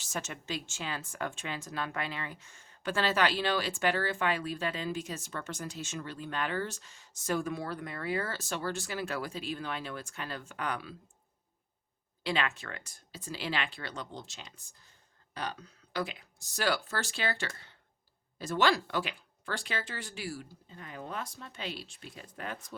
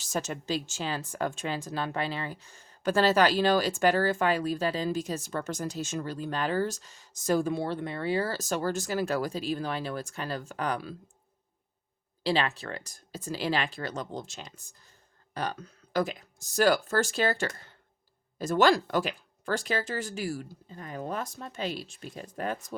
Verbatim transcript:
such a big chance of trans and non-binary. But then I thought, you know, it's better if I leave that in because representation really matters. So the more the merrier. So we're just going to go with it, even though I know it's kind of um, inaccurate. It's an inaccurate level of chance. Um, okay, so first character is a one. Okay, first character is a dude. And I lost my page because that's what